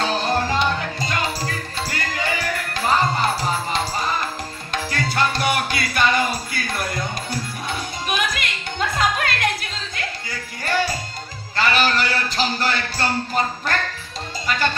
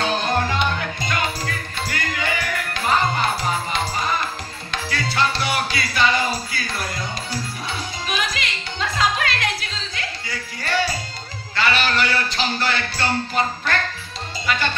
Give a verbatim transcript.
छंद एकदम परफेक्ट। अच्छा